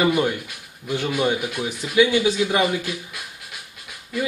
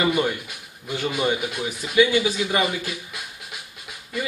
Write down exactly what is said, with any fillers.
Выжимное такое сцепление без гидравлики.